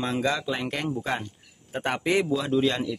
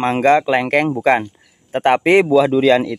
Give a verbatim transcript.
mangga, kelengkeng, bukan. Tetapi buah durian itu